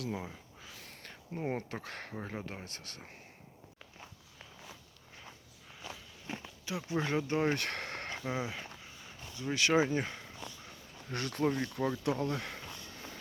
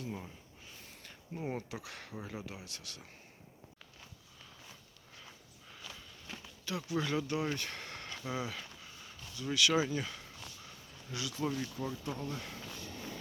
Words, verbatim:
знаю. Ну от так виглядає це все. Так виглядають е, звичайні житлові квартали